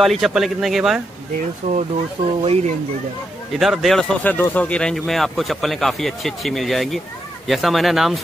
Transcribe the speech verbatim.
वाली चप्पल कितने के बाद? डेढ़ सौ दो सौ वही रेंज है इधर। इधर डेढ़ सौ से दो सौ की रेंज में आपको चप्पलें काफी अच्छी अच्छी मिल जाएगी। जैसा मैंने नाम